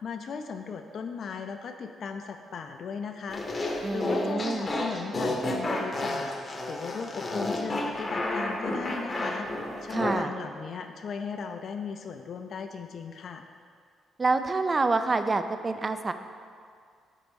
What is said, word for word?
มาช่วยสำรวจต้นไม้แล้วก็ติดตามสัตว์ป่าด้วยนะคะอืหรือว่าจะสนับสนุนมผ่านการบริจาคหรือว่าร่วมอบรมเชิงปฏิบัติการก็ได้นะคะช่องค่ะ ทางเหล่านี้ช่วยให้เราได้มีส่วนร่วมได้จริงๆค่ะ แล้วถ้าเราอะค่ะอยากจะเป็นอาสา